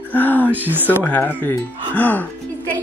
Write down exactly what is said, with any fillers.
Oh, she's so happy.